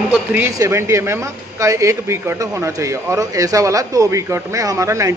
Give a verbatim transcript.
हमको three seventy M M का एक वी कट होना चाहिए और ऐसा वाला दो वी कट में हमारा